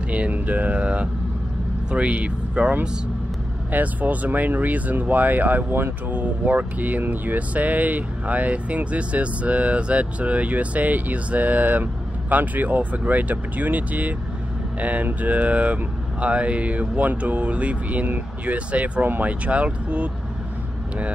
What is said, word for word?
in the three firms. As for the main reason why I want to work in U S A, I think this is uh, that uh, U S A is a country of a great opportunity, and um, I want to live in U S A from my childhood.